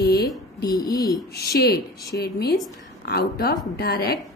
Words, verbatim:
A D E, shade. Shade means out of direct